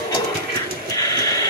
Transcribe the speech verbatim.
(no speech)